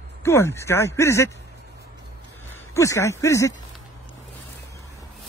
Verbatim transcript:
Go on, Sky. Where is it? Go, Sky. Where is it?